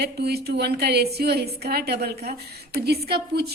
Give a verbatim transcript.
two is to one का ratio है इसका डबल का, तो जिसका पूछ